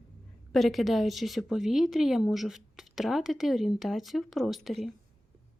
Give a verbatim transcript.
Перекидаючись у повітрі, я можу втратити орієнтацію в просторі.